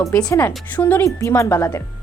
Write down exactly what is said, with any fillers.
বেছে নেন সুন্দরী বিমানবালাদের।